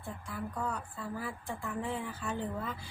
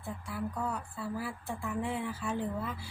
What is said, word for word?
จะตามก็สามารถจะตามได้เลยนะคะหรือว่า